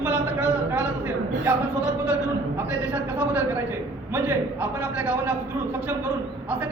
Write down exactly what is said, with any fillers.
मला आता कळालंच असेल की आपण स्वतःच बदल करून आपल्या देशात कसा बदल करायचे, म्हणजे आपण आपल्या गावांना सुदृढ सक्षम करून असं